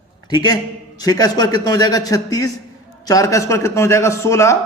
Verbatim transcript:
ठीक है। छह का स्क्वायर कितना हो जाएगा छत्तीस, चार का स्क्वायर कितना हो जाएगा सोलह,